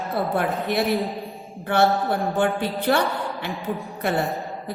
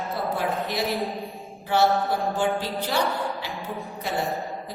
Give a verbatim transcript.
a bird. Here you draw one bird picture and put color.